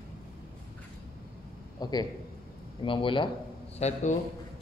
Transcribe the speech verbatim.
Okey, lima bola. Satu,